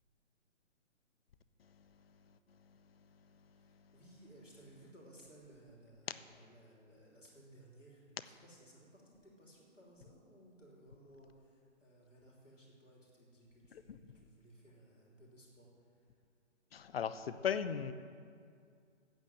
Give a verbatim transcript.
Oui, euh, je t'avais vu dans la salle la, la- la- la semaine dernière. Je sais pas si ça fait partie de tes passions par hasard ou t'avais vraiment euh, rien à faire chez toi et tu t'es dit que tu, tu voulais faire un peu de sport. Alors, c'est pas une